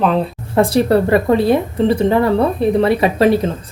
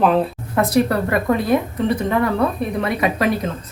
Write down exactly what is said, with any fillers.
வாங்க ஃபஸ்ட்டு இப்போ ப்ரக்கோலியை துண்டு துண்டாக நம்ம இது மாதிரி கட் பண்ணிக்கணும்.